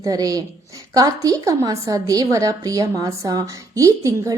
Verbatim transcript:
ಕಾರ್ತೀಕ ಮಾಸ ದೇವರ ಪ್ರಿಯ ಮಾಸ. ಈ ತಿಂಗಳು